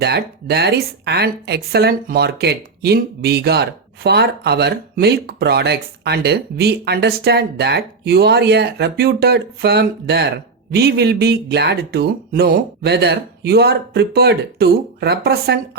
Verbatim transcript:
that there is an excellent market in Bihar for our milk products and we understand that you are a reputed firm there. We will be glad to know whether you are prepared to represent